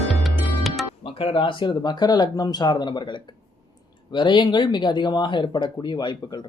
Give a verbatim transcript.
மகர ராசி அல்லது மகர லக்னம் சார்ந்த நபர்களுக்கு விரயங்கள் மிக அதிகமாக ஏற்படக்கூடிய வாய்ப்புகள்.